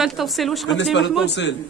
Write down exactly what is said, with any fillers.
التوصيل واش قلت لي محمود؟ بالنسبه للتوصيل